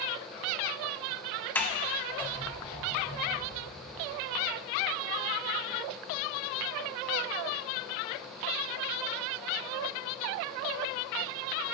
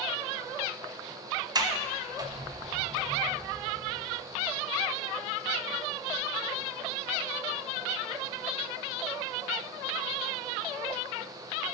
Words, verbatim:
(no speech)